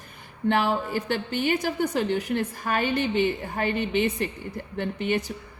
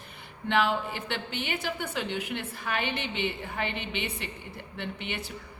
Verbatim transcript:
Now if the pH of the solution is highly ba highly basic, it, then pH